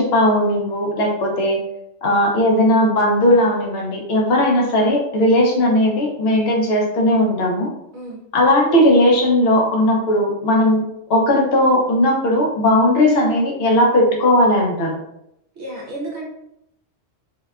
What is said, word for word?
చెప్పావు నీవు లేకపోతే ఆహ్, ఏదైనా బంధువులు అవనివ్వండి, ఎవరైనా సరే రిలేషన్ అనేది మెయింటైన్ చేస్తూనే ఉంటాము. హ్మ్. అలాంటి రిలేషన్‌లో ఉన్నప్పుడు మనం ఒకరితో ఉన్నప్పుడు బౌండరీస్ అనేవి ఎలా పెట్టుకోవాలి అంటారు? యాహ్! ఎందుకం